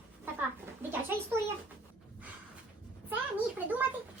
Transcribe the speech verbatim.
така дитяча історія. Це міг придумати